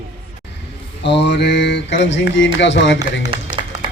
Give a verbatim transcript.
और करम सिंह जी इनका स्वागत करेंगे।